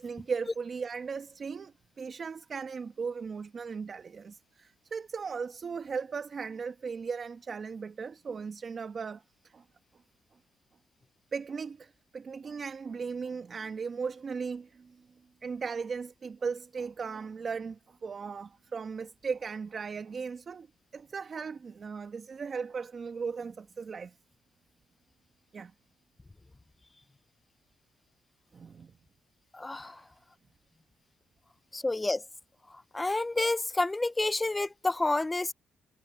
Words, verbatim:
listening carefully, and uh, staying patience can improve emotional intelligence. So it's also help us handle failure and challenge better. So instead of uh, picnic picnicking and blaming and emotionally intelligence people stay calm, learn for, from mistake and try again. So it's a help, uh, this is a help personal growth and success life. Yeah. So yes, and this communication with the honest